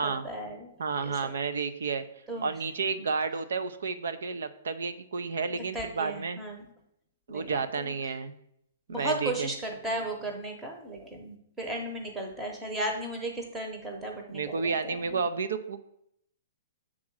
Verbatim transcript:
हाँ करता है हाँ ये हाँ, सब। मैंने देखी है। तो और नीचे एक गार्ड होता है, उसको एक बार के लिए लगता भी है कि कोई है, लेकिन दिखता फिर भी बाद है, में हाँ। वो नहीं जाता तो नहीं है। मैंने बहुत देखे। कोशिश करता है वो करने का, लेकिन फिर एंड में निकलता है, शायद याद नहीं मुझे किस तरह निकलता है, बट मेरे को निकल भी याद जाता नहीं, है। मेरे को अभी तो